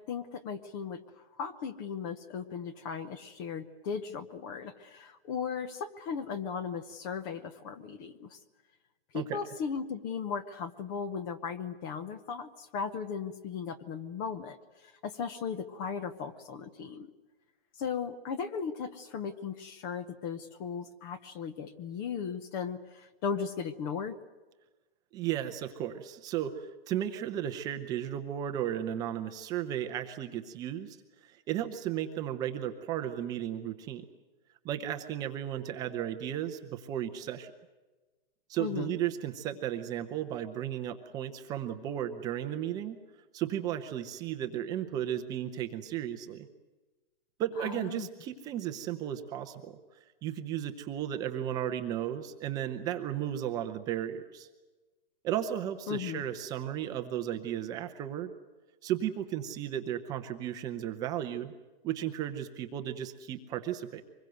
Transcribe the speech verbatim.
think that my team would probably be most open to trying a shared digital board or some kind of anonymous survey before meetings. People Okay. seem to be more comfortable when they're writing down their thoughts rather than speaking up in the moment, especially the quieter folks on the team. So, are there any tips for making sure that those tools actually get used and don't just get ignored? Yes, of course. So, to make sure that a shared digital board or an anonymous survey actually gets used, it helps to make them a regular part of the meeting routine, like asking everyone to add their ideas before each session. So, the Hmm. leaders can set that example by bringing up points from the board during the meeting so people actually see that their input is being taken seriously. But again, just Oh, keep things as simple as possible. You could use a tool that everyone already knows, and then that removes a lot of the barriers. It also helps to hmm share a summary of those ideas afterward so people can see that their contributions are valued, which encourages people to just keep participating.